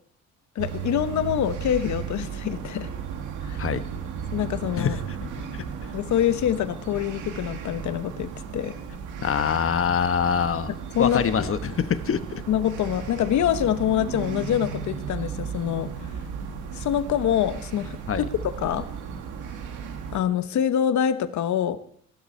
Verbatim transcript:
なんかいろんなものを経費で落としすぎてはい。なんかそのそういう審査が通りにくくなったみたいなこと言ってて、ああ、わそんなかります。そんなこともなんか美容師の友達も同じようなこと言ってたんですよ。そのその子もそのはい。服とかあの水道代とかを